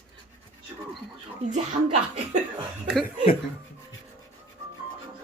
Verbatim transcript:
이제 한가. 그...